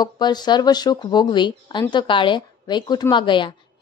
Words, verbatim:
પર સર્વ સુખ ભોગવી અંતકાળે વૈકુંઠમાં ગયા.